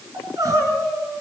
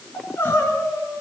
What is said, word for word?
(no speech)